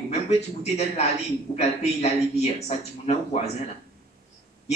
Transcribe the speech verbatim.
même petit bouteille de la ligne ou qu'elle paye la lumière, ça dit mon ou voisin là.